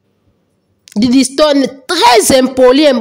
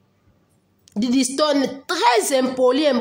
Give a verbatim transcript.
Didi Stone, très impoli.